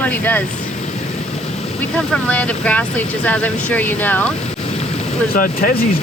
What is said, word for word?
what he does. We come from land of grass leeches, as I'm sure you know. So Tessie's